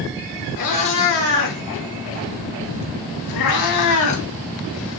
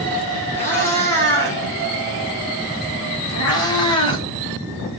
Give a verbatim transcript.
(no speech)